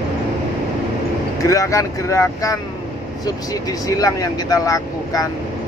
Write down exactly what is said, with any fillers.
gerakan-gerakan subsidi silang yang kita lakukan